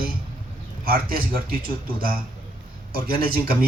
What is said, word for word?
Heartist gerti chu tu da organizing kami